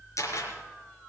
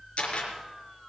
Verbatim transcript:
(no speech)